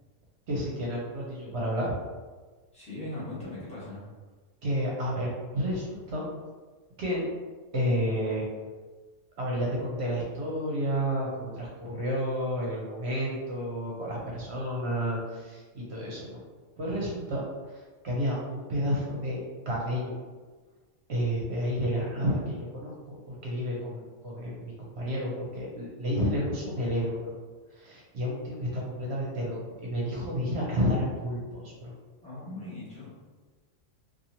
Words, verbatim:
que si tiene algún ratillo para hablar, Sí, venga, cuéntame qué pasa. que, a ver, resulta que, eh, a ver, ya te conté la historia, cómo transcurrió en el momento, con las personas y todo eso, ¿no? Pues resulta que había un pedazo de camello eh, de ahí de Granada que yo conozco porque vive con, con el- mi compañero, porque le dicen el oso melero, bro. Y es un tío que está completamente loco y me dijo de ir a cazar pulpos, bro. Ah, hombre, y yo.